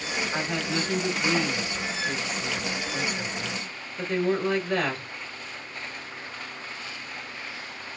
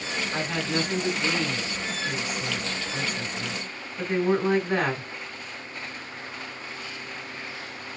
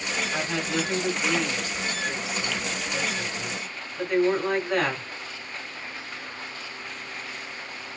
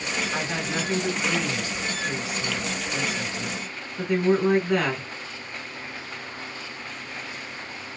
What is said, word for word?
I had nothing to bring. But they weren't like that.